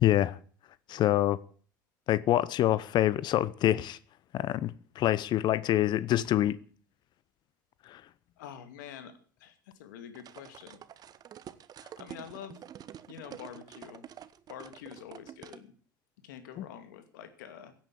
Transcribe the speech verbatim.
Yeah. So, like, what's your favorite sort of dish and place you'd like to? Is it just to eat? Oh man, that's a really good question. I mean, I love, you know, barbecue. Barbecue is always good. You can't go wrong with like uh